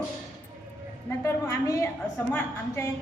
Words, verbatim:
नंतर मग आम्ही समा आमच्या